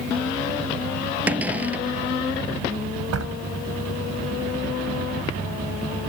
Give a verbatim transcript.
(no speech)